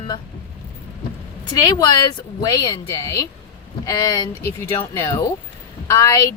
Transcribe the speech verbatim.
Today was weigh-in day, and if you don't know, I